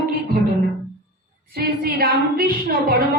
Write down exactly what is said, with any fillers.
ঘটনা। শ্রী শ্রী রামকৃষ্ণ পরম